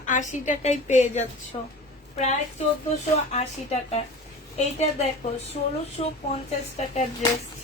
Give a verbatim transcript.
আশি টাকায় পেয়ে যাচ্ছ, প্রায় চোদ্দশো আশি টাকা। এইটা দেখো ষোলোশো পঞ্চাশ টাকার ড্রেস